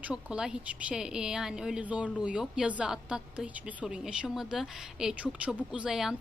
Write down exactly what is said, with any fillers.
çok kolay, hiçbir şey yani öyle zorluğu yok. Yazı atlattı, hiçbir sorun yaşamadı. Çok çabuk uzayan,